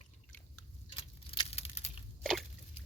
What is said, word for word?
(no speech)